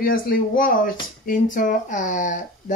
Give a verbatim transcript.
Previously watched into uh, the